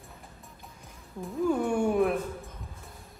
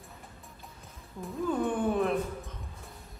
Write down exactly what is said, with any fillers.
Ooh.